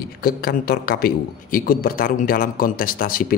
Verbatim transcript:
ke kantor K P U ikut bertarung dalam kontestasi